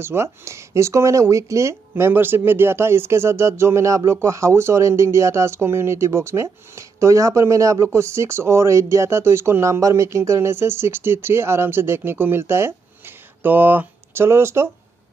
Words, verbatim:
हुआ। इसको मैंने वीकली मेंबरशिप में दिया था। इसके साथ साथ जो मैंने आप लोग को हाउस और एंडिंग दिया था कम्युनिटी बॉक्स में, तो यहाँ पर मैंने आप लोग को सिक्स और एट दिया था। तो इसको नंबर मेकिंग करने से सिक्सटी थ्री आराम से देखने को मिलता है। तो चलो दोस्तों